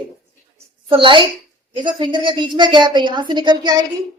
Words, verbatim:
so light ये जो finger के बीच में गैप है यहाँ से निकल के आएगी